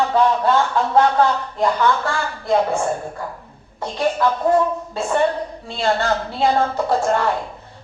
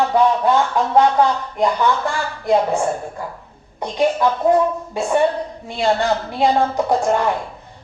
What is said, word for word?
गा घा अंगा का या हा का या विसर्ग का। ठीक है, अकु विसर्ग निया नाम, निया नाम तो कचरा है,